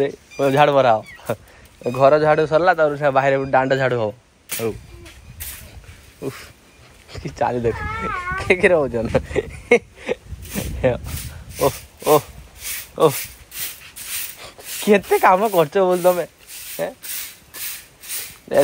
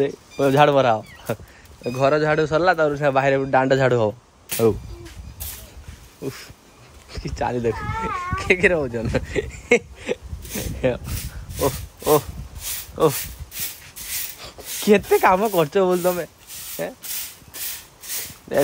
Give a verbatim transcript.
झाड़ू मरा घर झाड़ू सरला बाहर डांडा झाड़ू हो चाली देख के रोजन ओ ओ ओ केते काम करछ बोल तमे